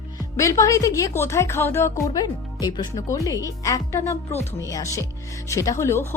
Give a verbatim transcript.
বেলপাহাড়িতে গিয়ে কোথায় খাওয়া দাওয়া করবেন এই প্রশ্ন করলেই একটা নাম প্রথমেই আসে, সেটা হলো